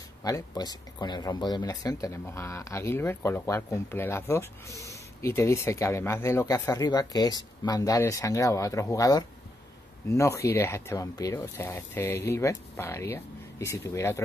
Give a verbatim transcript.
¿vale? Pues con el rombo de dominación tenemos a, a Gilbert, con lo cual cumple las dos. Y te dice que además de lo que hace arriba, que es mandar el sangrado a otro jugador, no gires a este vampiro. O sea, este Gilbert pagaría. Y si tuviera otro